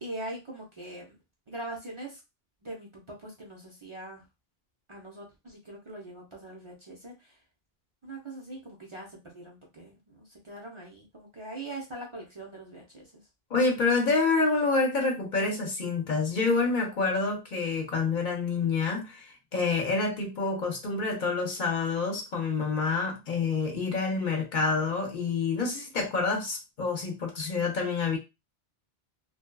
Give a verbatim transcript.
Y hay como que grabaciones de mi papá pues que nos hacía a nosotros y creo que lo llegó a pasar al V H S. Una cosa así, como que ya se perdieron porque no se quedaron ahí. Como que ahí está la colección de los V H S. Oye, pero debe haber algún lugar que recupere esas cintas. Yo igual me acuerdo que cuando era niña, eh, era tipo costumbre de todos los sábados con mi mamá eh, ir al mercado y no sé si te acuerdas o si por tu ciudad también había.